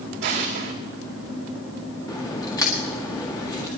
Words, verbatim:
(no speech)